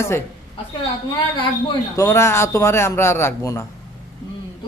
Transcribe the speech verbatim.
আছে, আজকে তোমরা রাখবোই না, তোমরা তোমারে আমরা আর রাখবো না।